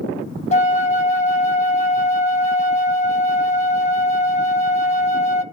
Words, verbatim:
(no speech)